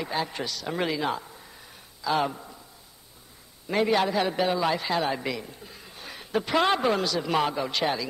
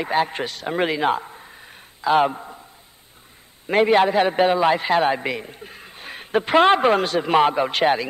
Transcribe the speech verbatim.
actress. I'm really not. Uh, maybe I'd have had a better life had I been. The problems of Margot Channing